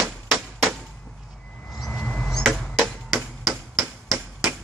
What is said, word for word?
(no speech)